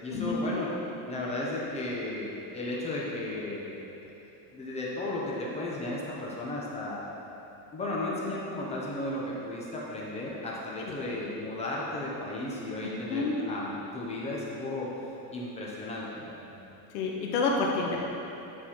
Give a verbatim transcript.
Y eso, bueno, la verdad es de que el hecho de que de de todo lo que te puede enseñar esta persona hasta bueno, no enseñar como tal, sino de lo que pudiste aprender, hasta el hecho Sí. de mudarte de país y hoy tener, Ujú. am, tu vida es algo impresionante. Sí, y todo por Tinder.